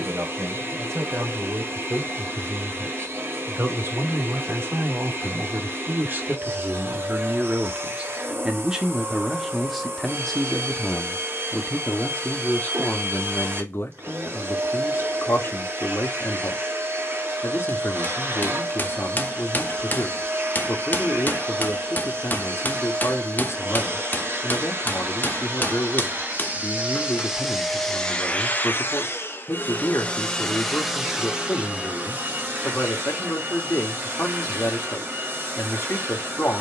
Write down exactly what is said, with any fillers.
Nothing. I sat down to await the fateful convenient next. The goat was wondering much and sighing often over the foolish skepticism of her near relatives, and wishing that the rationalistic tendencies of the time would take a less dangerous form than the neglecting of the pleased cautions for life and health. At this information, the Ikea-sama was much perturbed, for further aid for her afflicted family seemed to require the use of money, and of that commodity she had very little, being merely dependent upon her mother for support. With the deer feast of the rejoicing to get footing in the room, but by the second or third day the fun was at its height, and the streets were thronged